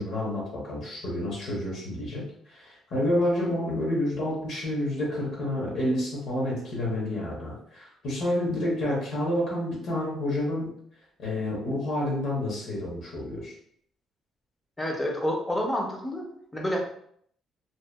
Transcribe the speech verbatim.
şunu anlat bakalım, şu soruyu nasıl çözüyorsun diyecek. Hani ve bence bu hani böyle yüzde altmışını, yüzde kırkını, ellisini falan etkilemeli yani. Bu sayede direkt yani kâğıda bakan bir tane hocanın e, ruh halinden de sıyrılmış oluyorsun. Evet evet o, o da mantıklı. Hani böyle